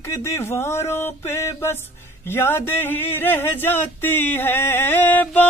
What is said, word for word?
दीवारों पे बस याद ही रह जाती है।